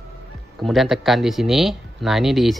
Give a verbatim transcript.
Kemudian tekan di sini. Nah, ini diisi